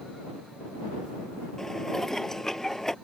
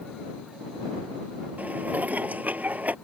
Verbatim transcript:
(no speech)